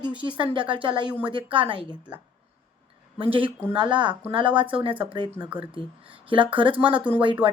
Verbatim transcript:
दिवशी संध्याकाळच्या लाईव्हमध्ये का नाही घेतला? म्हणजे ही कुणाला कुणाला वाचवण्याचा प्रयत्न करते? हिला खरंच मनातून वाईट वाटतं